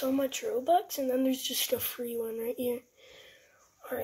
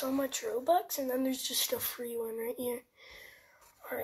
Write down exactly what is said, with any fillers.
so much Robux, and then there's just a free one right here.